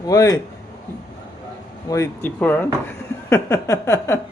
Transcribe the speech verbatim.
Why? Why different?